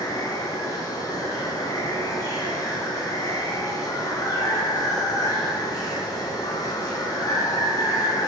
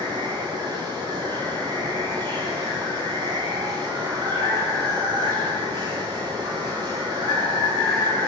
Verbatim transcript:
(no speech)